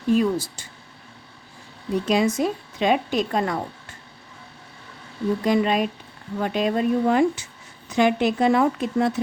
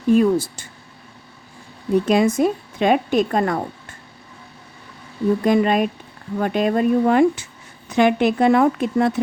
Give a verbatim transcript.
used. We can say thread taken out. You can write whatever you want. Thread taken out, कितना